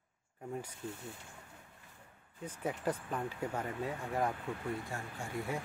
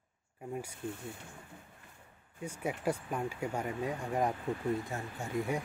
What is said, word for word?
Comments कीजिए। इस cactus plant के बारे में अगर आपको कोई जानकारी है